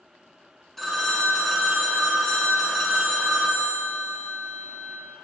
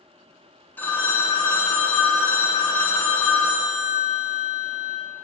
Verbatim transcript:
(no speech)